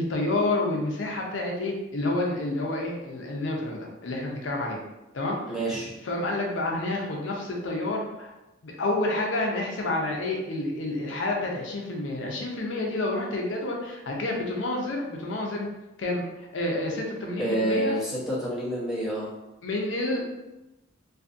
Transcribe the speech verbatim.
التيار والمساحه بتاعت ايه اللي هو اللي هو ايه النيوترال ده اللي احنا بنتكلم عليه. تمام. ماشي. فقام قال لك بقى هناخد نفس التيار. اول حاجه هنحسب على الايه ال- ال- الحاله بتاعت عشرين في المية. ال عشرين في المية دي لو رحت للجدول هتلاقيها بتناظر بتناظر كام؟ آه، ستة وثمانين في المية آه ستة وتمانين بالمية اه. من